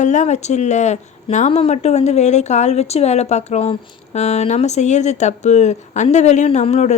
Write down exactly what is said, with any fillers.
எல்லாம் வச்சில்ல, நாம் மட்டும் வந்து வேலைக்கு ஆள் வச்சு வேலை பார்க்குறோம், நம்ம செய்கிறது தப்பு, அந்த வேலையும் நம்மளோட